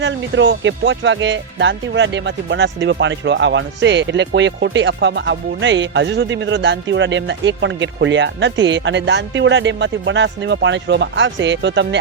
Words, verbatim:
મિત્રો કે પાંચ વાગે દાંતીવાડા ડેમ માંથી બનાસ નદીમાં પાણી છોડવા આવવાનું છે, એટલે કોઈ ખોટી અફવામાં આવવું નહીં. હજુ સુધી મિત્રો દાંતીવાડા ડેમના એક પણ ગેટ ખોલ્યા નથી અને દાંતીવાડા ડેમ માંથી બનાસ નદીમાં પાણી છોડવામાં આવશે તો તમને